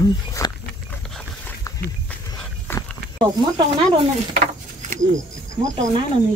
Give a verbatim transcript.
หมดตรงนั้นโดนเลยหมดตรงนั้นโดนเลย